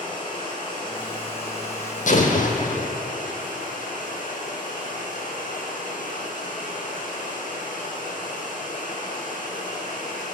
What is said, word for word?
(no speech)